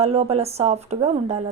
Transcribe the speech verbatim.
లోపల సాఫ్ట్గా ఉండాలి.